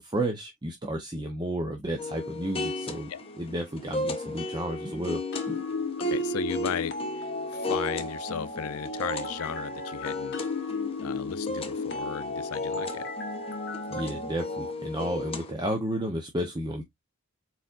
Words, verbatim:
fresh, you start seeing more of that type of music, so Yeah. it definitely got me into new genres as well. Okay, so you might find yourself in an entirely genre that you hadn't uh, listened to before and decide you like it. Yeah, definitely. And all and with the algorithm, especially on